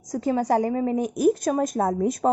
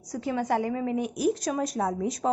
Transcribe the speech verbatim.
सूखे मसाले में मैंने एक चम्मच लाल मिर्च पाउडर,